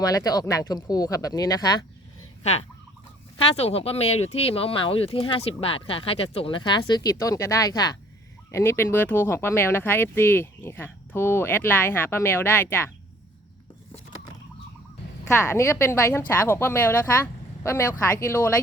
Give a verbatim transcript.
มาแล้วจะออกด่างชมพูค่ะแบบนี้นะคะค่ะค่าส่งของป้าแมวอยู่ที่เหมาเหมาอยู่ที่ห้าสิบบาทค่ะค่าจะส่งนะคะซื้อกี่ต้นก็ได้ค่ะอันนี้เป็นเบอร์โทรของป้าแมวนะคะ เอฟ ซี นี่ค่ะโทรแอดไลน์หาป้าแมวได้จ้ะค่ะอันนี้ก็เป็นใบช้ำฉาของป้าแมวนะคะป้าแมวขายกิโลละ